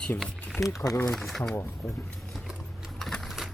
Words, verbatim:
케이크 가격은 비슷한 것 같고